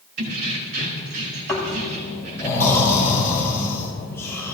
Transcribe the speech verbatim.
(no speech)